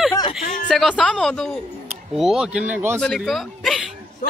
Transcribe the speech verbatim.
Se cosa modo? Oh, che negócio ali.